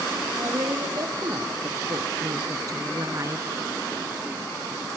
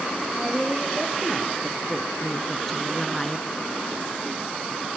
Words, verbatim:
I really would love to know if the quote really gets to real life.